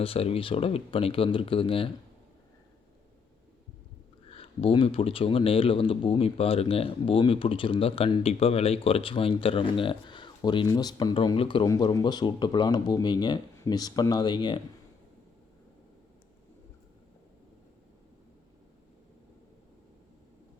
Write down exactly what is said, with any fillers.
சர்வீஸோட விற்பனைக்கு வந்திருக்குதுங்க. பூமி பிடிச்சவங்க நேரில் வந்து பூமி பாருங்கள். பூமி பிடிச்சிருந்தா கண்டிப்பாக விலை குறைச்சி வாங்கி தர்றோமுங்க. ஒரு இன்வெஸ்ட் பண்ணுறவங்களுக்கு ரொம்ப ரொம்ப சூட்டபுளான பூமிங்க, மிஸ் பண்ணாதீங்க.